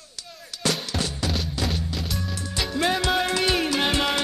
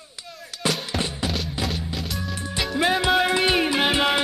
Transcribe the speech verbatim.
Memory, memory.